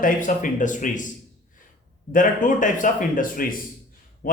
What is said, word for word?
types of industries. There are two types of industries.